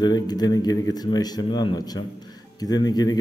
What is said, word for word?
Gideni geri getirme işlemini anlatacağım. Gideni geri